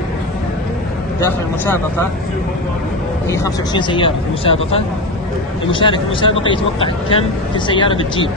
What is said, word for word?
داخل المسابقة هي خمسة وعشرين سيارة في المسابقة. المشارك في المسابقة يتوقع كم كل سيارة بتجيب.